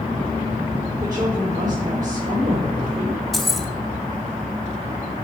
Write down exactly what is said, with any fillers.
O children must have swallowed it.